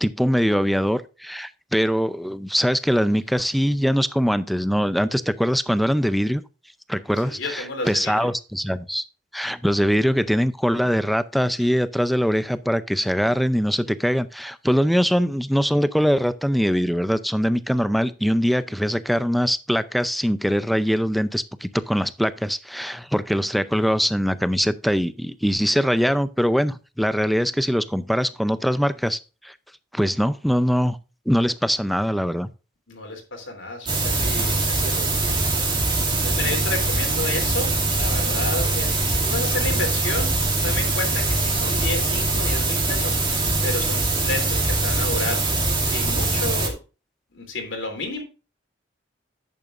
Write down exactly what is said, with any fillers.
tipo medio aviador, pero sabes que las micas sí ya no es como antes, ¿no? Antes, ¿te acuerdas cuando eran de vidrio? ¿Recuerdas? Sí, yo tengo las de vidrio. Pesados, pesados. Los de vidrio que tienen cola de rata así atrás de la oreja para que se agarren y no se te caigan. Pues los míos son, no son de cola de rata ni de vidrio, ¿verdad? Son de mica normal. Y un día que fui a sacar unas placas, sin querer rayé los lentes poquito con las placas, porque los traía colgados en la camiseta y, y, y sí se rayaron. Pero bueno, la realidad es que si los comparas con otras marcas, pues no, no, no, no les pasa nada, la verdad. No les pasa nada, son casi, casi yo te recomiendo eso, la verdad. Eh. No es hacer la inversión, dame en cuenta que si son diez, cinco, diez mil pesos, pero son lentes que te van a durar sin mucho, sin lo mínimo,